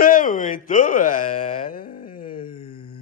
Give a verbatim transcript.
Muito bem.